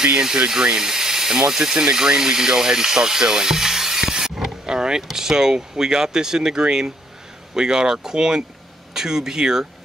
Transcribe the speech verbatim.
be into the green. And once it's in the green, we can go ahead and start filling. Alright, so we got this in the green. We got our coolant tube here.